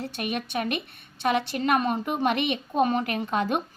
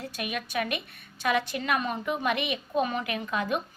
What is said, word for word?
చేయొచ్చండి. చాలా చిన్న అమౌంట్, మరీ ఎక్కువ అమౌంట్ ఏం కాదు.